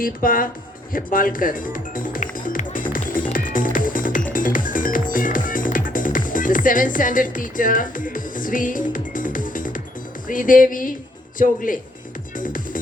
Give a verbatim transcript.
Deepa Hebbalkar. The seventh standard teacher Sri Sridevi Chogle.